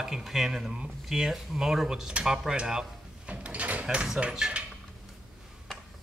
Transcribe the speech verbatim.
locking pin, and the motor will just pop right out as such.